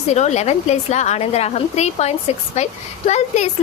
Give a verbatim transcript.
eleventh place la Anandaragam three point six five, twelfth place